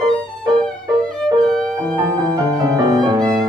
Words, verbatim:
(no speech)